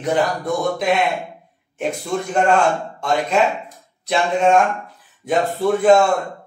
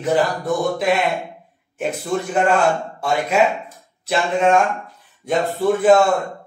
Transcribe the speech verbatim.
ग्रहण दो होते हैं, एक सूर्य ग्रहण और एक है चंद्र ग्रहण। जब सूर्य और